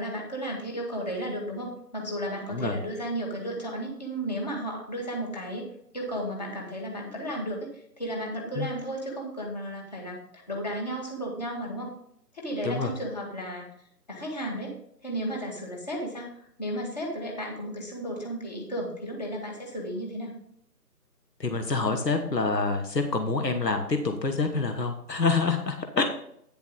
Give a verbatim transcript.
là bạn cứ làm theo yêu cầu đấy là được, đúng không? Mặc dù là bạn có Đúng thể là rồi. đưa ra nhiều cái lựa chọn ấy, nhưng nếu mà họ đưa ra một cái yêu cầu mà bạn cảm thấy là bạn vẫn làm được ấy, thì là bạn vẫn cứ Ừm, làm thôi chứ không cần là là phải là đấu đá nhau, xung đột nhau mà, đúng không? Thế thì đấy là đúng rồi. trong trường hợp là là khách hàng đấy. Thế nếu mà giả sử là sếp thì sao? Nếu mà sếp với lại bạn có một cái xung đột trong cái ý tưởng thì lúc đấy là bạn sẽ xử lý như thế nào? Thì mình sẽ hỏi sếp là "Sếp còn muốn em làm tiếp tục với sếp hay là không?"